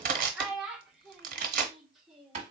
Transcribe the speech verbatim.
I actually need to.